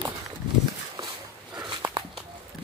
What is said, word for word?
(no speech)